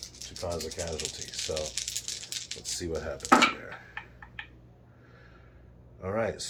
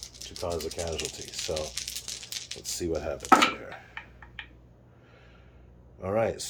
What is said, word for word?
to cause a casualty. So let's see what happens here. All right.